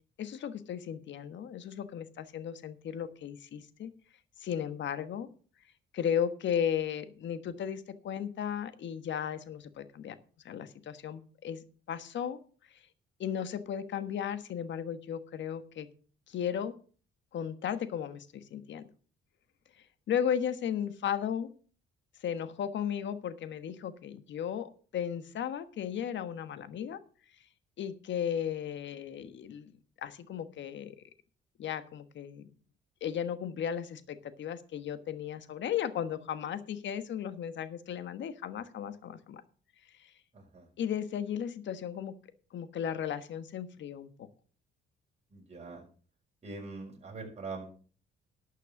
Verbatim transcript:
Eso es lo que estoy sintiendo, eso es lo que me está haciendo sentir lo que hiciste. Sin embargo, creo que ni tú te diste cuenta y ya eso no se puede cambiar. O sea, la situación es pasó y no se puede cambiar. Sin embargo, yo creo que quiero contarte cómo me estoy sintiendo. Luego ella se enfadó, se enojó conmigo porque me dijo que yo pensaba que ella era una mala amiga y que l así como que ya, como que ella no cumplía las expectativas que yo tenía sobre ella, cuando jamás dije eso en los mensajes que le mandé, jamás, jamás, jamás, jamás. Ajá. Y desde allí la situación como que como que la relación se enfrió un poco. Ya. Em, a ver, para